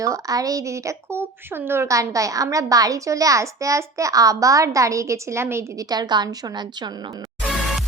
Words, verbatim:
আর এই দিদিটা খুব সুন্দর গান গায়। আমরা বাড়ি চলে আসতে, আসতে আবার দাঁড়িয়ে গেছিলাম এই দিদিটার গান শোনার জন্য।